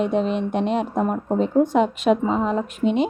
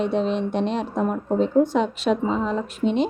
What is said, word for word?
ಇದ್ದಾವೆ ಅಂತಲೇ ಅರ್ಥ ಮಾಡ್ಕೋಬೇಕು. ಸಾಕ್ಷಾತ್ ಮಹಾಲಕ್ಷ್ಮಿನೇ